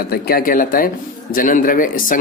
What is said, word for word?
क्या कहलाता है? जनन द्रव्य